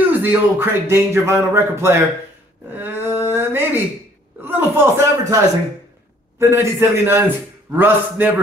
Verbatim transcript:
Use the old Craig Danger vinyl record player. Uh, maybe a little false advertising. The nineteen seventy-nine's Rust Never